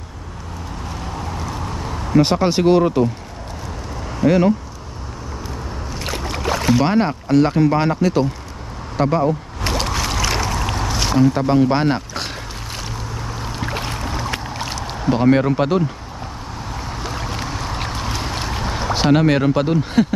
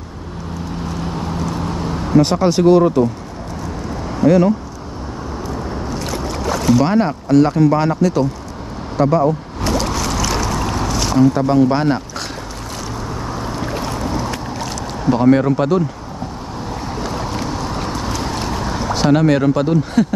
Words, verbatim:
Nasakal siguro to. Ayun oh. Banak, ang laking banak nito. Taba oh. Ang tabang banak. Baka meron pa dun. Sana meron pa dun.